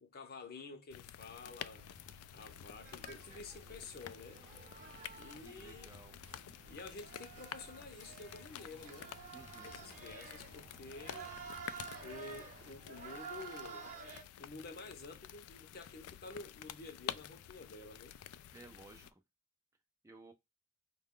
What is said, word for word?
o cavalinho que ele fala, a vaca, tudo isso impressiona, né? E, e a gente tem que proporcionar isso de alguma maneira, né? Uhum. Essas peças, porque o, o, o, mundo, o mundo é mais amplo do, do que aquilo que está no, no dia a dia, na rotina dela, né? É lógico. Eu